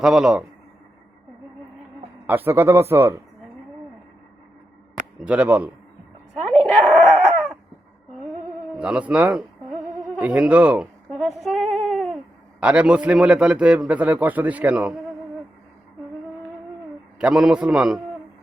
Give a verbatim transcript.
কথা বলো। আসছো কত বছর? জোরে বল। জানি না। জানোস না তুই হিন্দু? আরে মুসলিম হলে তাহলে তুই বেচারে কষ্ট দিস কেন? কেমন মুসলমান?